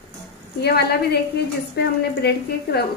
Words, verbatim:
ये वाला भी देखिए जिसपे हमने ब्रेड के